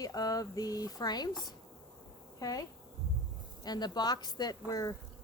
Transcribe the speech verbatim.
of the frames, okay, and the box that we're